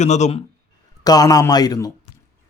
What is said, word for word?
പ്രദർശിപ്പിക്കുന്നതും കാണാമായിരുന്നു.